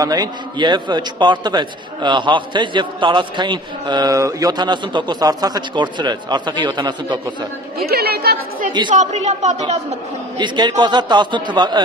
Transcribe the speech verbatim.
Եվ չպարտվեց, հաղթեց եւ տարածքային յոթանասուն տոկոս Արցախը չկորցրեց, Արցախի յոթանասուն տոկոսը։ Իսկ երկու հազար տասնութ թվականի